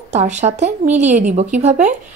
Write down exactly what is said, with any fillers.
তার সাথে মিলিয়ে দিব কিভাবে